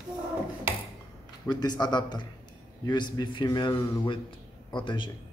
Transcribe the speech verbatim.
with this adapter U S B female with O T G.